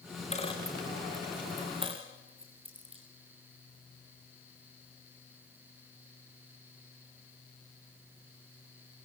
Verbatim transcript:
(no speech)